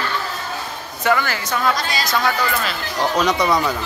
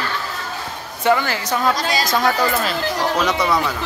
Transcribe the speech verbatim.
Sa ano eh, isang hap, okay. Isang hataw lang yan. O, unang tumama lang.